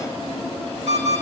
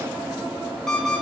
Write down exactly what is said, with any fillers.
(no speech)